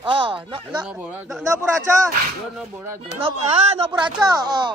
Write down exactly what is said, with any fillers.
Oh, no, no, no, no borracho. Yo no borracho. No, ah, no borracho. Oh.